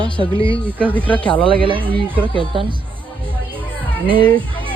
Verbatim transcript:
सगळी इकडं तिकडं खेळायला गेल्या, ही इकडं खेळताना आणि